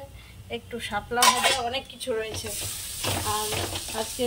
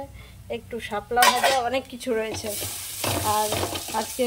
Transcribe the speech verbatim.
একটু শাপলা ভাজা, অনেক কিছু রয়েছে। আর আজকে